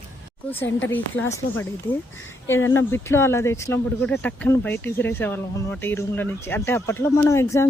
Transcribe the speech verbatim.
Centre ఈ క్లాస్లో పడేది. ఏదన్నా బిట్లో అలా తెచ్చినప్పుడు కూడా టక్కన బయట విసిరేసేవాళ్ళం అనమాట ఈ రూమ్లో నుంచి. అంటే అప్పట్లో మనం ఎగ్జామ్స్